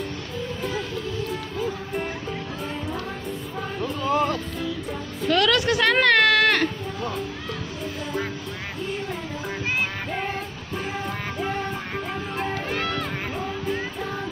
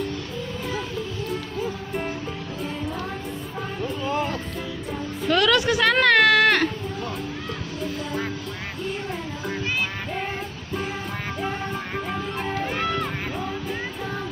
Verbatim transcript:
Lurus ke sana.